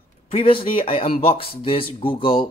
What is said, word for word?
Previously, I unboxed this Google